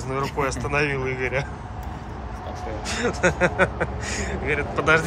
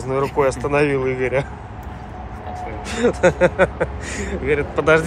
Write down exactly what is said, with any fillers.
Рукой остановил Игоря. Говорит, подожди.